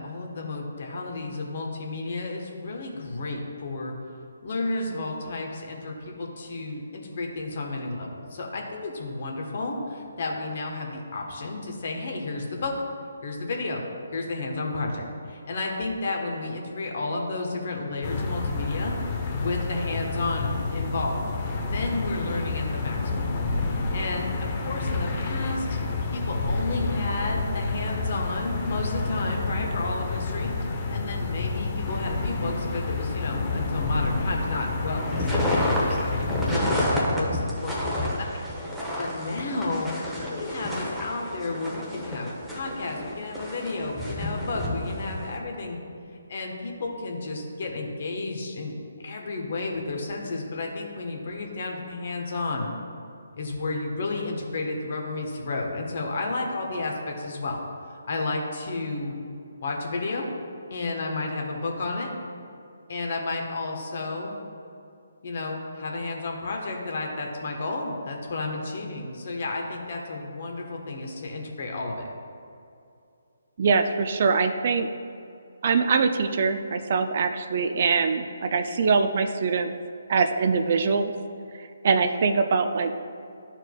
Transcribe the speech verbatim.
All of the modalities of multimedia is really great for learners of all types and for people to integrate things on many levels. So I think it's wonderful that we now have the option to say, hey, here's the book, here's the video, here's the hands-on project. And I think that when we integrate all of those different layers of multimedia with the hands-on involved, then we're learning at the maximum. And of course, in the past, people only had the hands-on most of the time, right, for all of history. And then maybe people had a few books, but it was, you know, until modern times, not well. But now, we have it out there where we can have podcasts, we can have a video, we can have a book, we can have everything. And people can just get engaged in every way with their senses. But I think when you bring it down to the hands-on is where you really integrate it, the rubber meets the road. And so I like all the aspects as well. I like to watch a video, and I might have a book on it, and I might also, you know, have a hands-on project that I, that's my goal. That's what I'm achieving. So yeah, I think that's a wonderful thing, is to integrate all of it. Yes, for sure. I think I'm, I'm a teacher myself, actually, and like I see all of my students as individuals, and I think about like